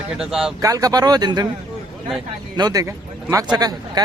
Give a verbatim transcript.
काल का परवा होते ना तुम्ही? नव्हते का? मागचं काय काय